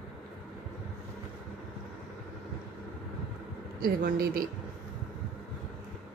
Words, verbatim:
ఇదిగోండి ఇది